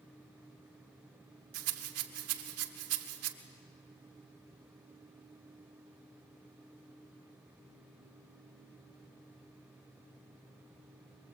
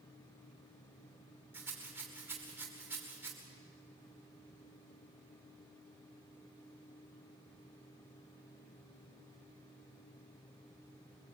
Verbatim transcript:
(no speech)